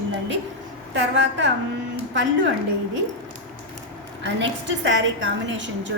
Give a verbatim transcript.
ఉందండి. తర్వాత పళ్ళు అండి ఇది. నెక్స్ట్ శారీ కాంబినేషన్ చూడండి.